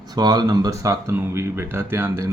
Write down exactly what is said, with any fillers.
ਸਵਾਲ ਨੰਬਰ ਸੱਤ ਨੂੰ ਵੀ ਬੇਟਾ ਧਿਆਨ ਦੇਣਾ।